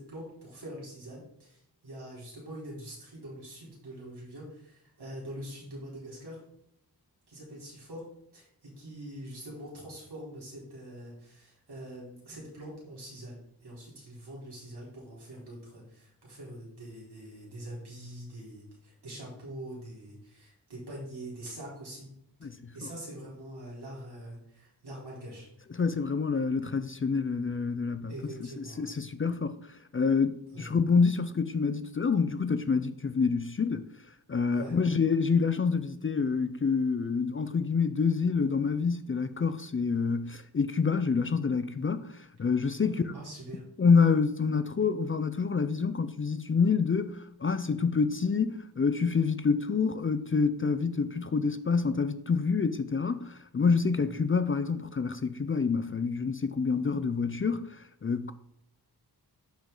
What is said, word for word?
plantes pour faire le sésame. Il y a justement une industrie dans le sud de là où je viens, euh, dans le sud de Madagascar, qui s'appelle Sifor, et qui justement transforme cette, euh, euh, cette plante en sisal. Et ensuite ils vendent le sisal pour en faire d'autres, pour faire des, des, des habits, des, des chapeaux, des, des paniers, des sacs aussi. Ouais, c'est Et ça, fort. c'est vraiment euh, l'art euh, l'art malgache. Ouais, c'est vraiment le, le traditionnel de, de là-bas. Putain, C'est c'est- c'est- Effectivement. c'est super fort. Euh, je Ouais. rebondis sur ce que tu m'as dit tout à l'heure. Donc, du coup, toi, tu m'as dit que tu venais du sud. Euh, moi, Ouais. j'ai j'ai eu la chance de visiter euh, que, entre guillemets, deux îles dans ma vie. C'était la Corse et, euh, et Cuba. J'ai eu la chance d'aller à Cuba. Euh, je sais que Ah, super. on a, on a trop, enfin, on a toujours la vision quand tu visites une île de ah, c'est tout petit, euh, tu fais vite le tour, euh, te- t'as vite plus trop d'espace, enfin, t'as vite tout vu, et cetera. Moi, je sais qu'à Cuba, par exemple, pour traverser Cuba, il m'a fallu je ne sais combien d'heures de voiture. Euh,